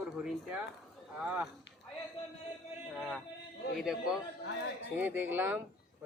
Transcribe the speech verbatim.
হরিণটা আহ এই দেখো, দেখলাম